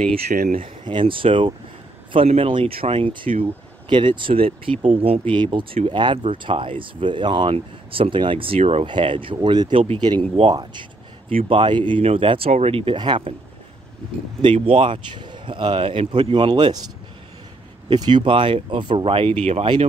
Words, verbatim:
information, and so fundamentally trying to get it so that people won't be able to advertise on something like Zero Hedge, or that they'll be getting watched. If you buy, you know, that's already happened. They watch uh, and put you on a list. If you buy a variety of items,